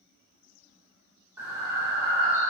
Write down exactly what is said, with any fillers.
(no speech)